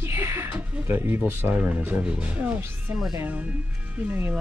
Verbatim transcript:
That evil siren is everywhere. Oh, simmer down. You know you